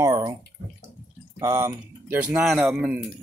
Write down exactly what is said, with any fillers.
tomorrow. Um, there's nine of them, and